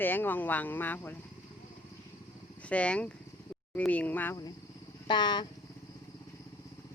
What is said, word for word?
แสงวังวังมาพอเลยแสงวิ่งมาพอเลยตา